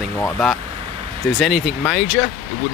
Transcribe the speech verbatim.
like that. If there was anything major, it wouldn't